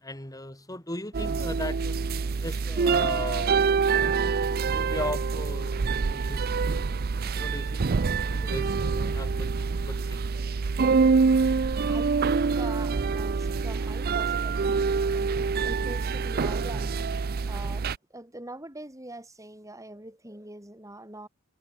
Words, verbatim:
And uh, so, do you think uh, that this uh, way of uh, what do you think uh, is a good, good thing? I think uh, uh, from my perspective, it is yeah, yeah. Uh, uh, the nowadays we are saying uh, everything is not, not